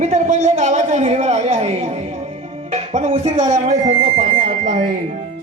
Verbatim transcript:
मी तर पहिले गावाच्या विहिरीवर आले आहे, पण उशीर झाल्यामुळे सर्व पाणी आटलं आहे.